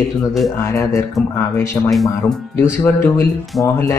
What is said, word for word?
എത്തുന്നത് ആരാധകർക്കും ആവേശമായി മാറും. ലൂസിഫർ ടൂവിൽ മോഹൻലാൽ